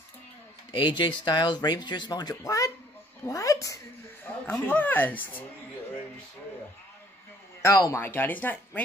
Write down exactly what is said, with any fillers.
A J Styles, Rey Mysterio, Samoa Joe. What? What? I'm lost. Oh my god, is that...